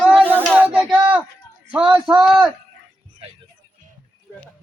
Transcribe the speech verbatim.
ছয় ছয়